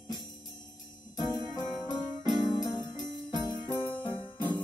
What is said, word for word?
(no speech)